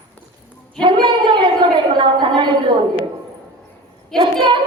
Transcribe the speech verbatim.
ಹೆಮ್ಮೆಯಿಂದ ಹೇಳ್ಕೋಬೇಕು ನಾವು ಕನ್ನಡಿಗರು. ಎಷ್ಟೇ